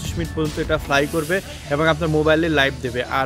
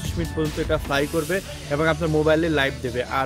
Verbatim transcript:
পঁচিশ মিনিট পর্যন্ত এটা ফ্লাই করবে এবং আপনার মোবাইলে লাইভ দেবে। আর